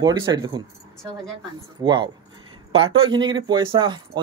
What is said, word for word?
body side देखुन छह हजार पाँच सौ वाओ पाटो घिनी पयसा